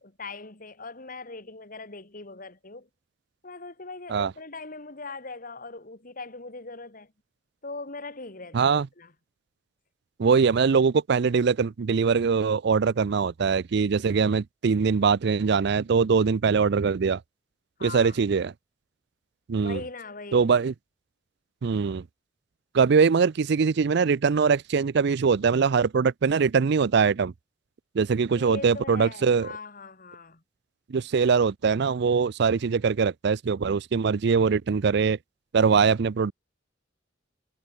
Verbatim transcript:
Time से, और मैं रेटिंग वगैरह देख के ही वो करती हूँ। तो मैं सोचती हूँ भाई हाँ। इतने टाइम में मुझे आ जाएगा और उसी टाइम पे मुझे जरूरत है, तो मेरा ठीक रहता है हाँ इतना। वही है, मतलब लोगों को पहले डिलीवर डिलीवर ऑर्डर करना होता है कि जैसे कि हमें तीन दिन बाद ट्रेन जाना है तो दो दिन पहले ऑर्डर कर दिया। ये सारी हाँ, चीजें हैं। हम्म। वही ना वही। तो भाई। हम्म। कभी भाई मगर किसी किसी चीज में ना रिटर्न और एक्सचेंज का भी इशू होता है, मतलब हर प्रोडक्ट पे ना रिटर्न नहीं होता आइटम। जैसे कि हाँ कुछ ये होते हैं तो है। प्रोडक्ट्स, हाँ हाँ हाँ। जो सेलर होता है ना वो सारी चीजें करके रखता है इसके ऊपर, उसकी मर्जी है वो रिटर्न करे, करवाए अपने